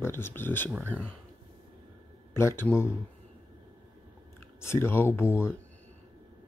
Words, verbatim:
About this position right here. Black to move. See the whole board.